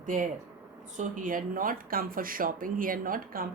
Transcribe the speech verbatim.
there. So he had not come for shopping, he had not come